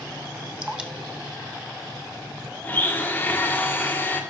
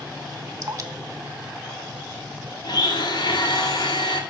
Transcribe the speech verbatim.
(no speech)